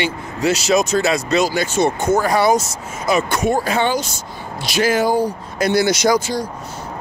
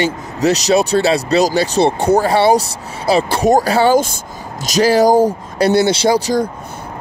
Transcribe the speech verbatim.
This shelter that's built next to a courthouse, a courthouse, jail, and then a shelter,